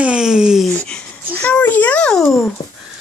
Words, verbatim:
Hey, how are you?